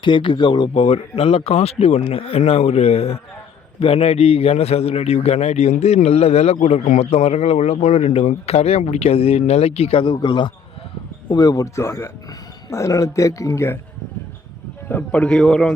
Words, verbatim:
தேக்குக்கு அவ்வளோ பவர், நல்ல காஸ்ட்லி ஒன்று. ஏன்னா ஒரு கன அடி கன சதுர அடி கன அடி வந்து நல்ல விலை கூட இருக்கும். மொத்த மரங்களை உள்ள போல ரெண்டு கரையான் பிடிக்காது, நிலைக்கு கதவுக்கெல்லாம் உபயோகப்படுத்துவாங்க. அதனால் தேக்கு இங்கே படுகையோரம்